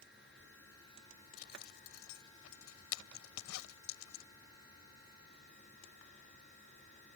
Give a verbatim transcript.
(no speech)